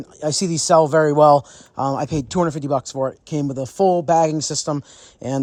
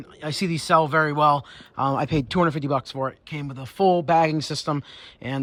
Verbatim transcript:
I see these sell very well. Um, I paid two hundred fifty bucks for it. Came with a full bagging system and